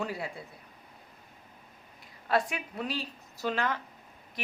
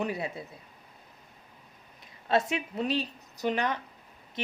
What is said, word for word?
मुनि रहते थे। असित मुनि सुना